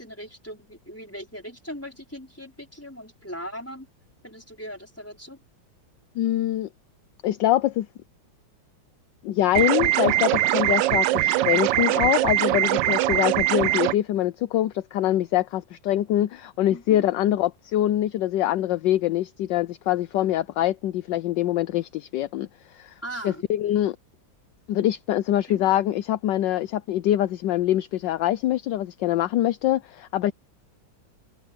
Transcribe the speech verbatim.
in Richtung, wie, in welche Richtung möchte ich mich entwickeln und planen? Findest du, gehört das da dazu? Ich glaube, es ist jein, weil ich glaube, das kann sehr stark beschränken auch. Also wenn ich jetzt zum Beispiel sage, ich habe hier die Idee für meine Zukunft, das kann dann mich sehr krass beschränken und ich sehe dann andere Optionen nicht oder sehe andere Wege nicht, die dann sich quasi vor mir erbreiten, die vielleicht in dem Moment richtig wären. Ah. Deswegen würde ich zum Beispiel sagen, ich habe meine, ich habe eine Idee, was ich in meinem Leben später erreichen möchte oder was ich gerne machen möchte, aber ich